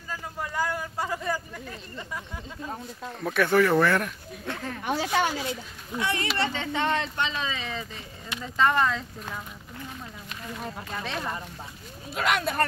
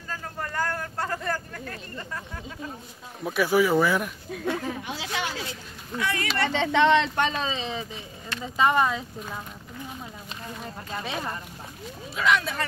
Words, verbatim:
Nos volaron el palo de almendra. ¿Cómo que suyo, güera? ¿A dónde estaba, Nerita? Ahí donde estaba el palo de... de donde estaba este, la... ¿cómo se llama? La, la, la abeja. Grande.